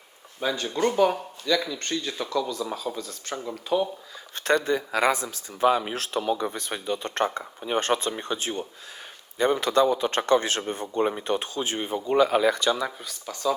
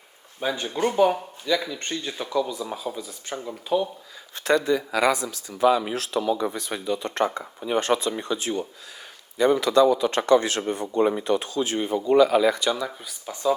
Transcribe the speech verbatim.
Będzie grubo. Jak mi przyjdzie to koło zamachowe ze sprzęgłem, to wtedy razem z tym wałem już to mogę wysłać do otoczaka. Ponieważ o co mi chodziło? Ja bym to dał otoczakowi, żeby w ogóle mi to odchudził i w ogóle, ale ja chciałem najpierw spasować